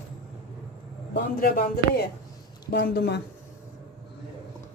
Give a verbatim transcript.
Bandıra bandıra ye. Bandıma.